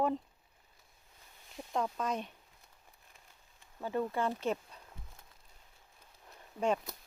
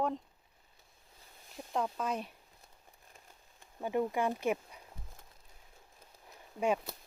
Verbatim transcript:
คนคลิปต่อไปมาดูการเก็บแบบ